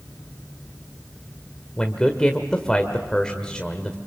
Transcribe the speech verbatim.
When good gave up the fight, the Persians joined the